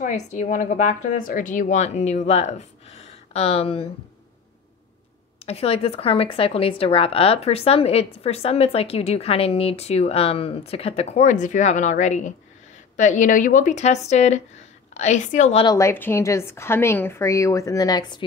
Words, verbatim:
choice. Do you want to go back to this, or do you want new love? Um, I feel like this karmic cycle needs to wrap up. For some, it's for some, it's like you do kind of need to um, to cut the cords if you haven't already. But you know, you will be tested. I see a lot of life changes coming for you within the next few